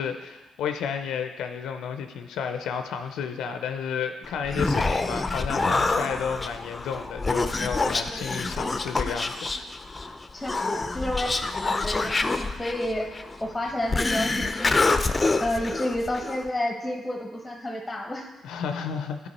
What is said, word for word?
我以前也感觉这种东西挺帅的，想要尝试一下，但是看了一些视频嘛，好像大家都蛮严重的，就没有蛮轻易尝试这个样子。确实，其实我也尝试，所以我滑起来那个，呃，以至于到现在进步都不算特别大了。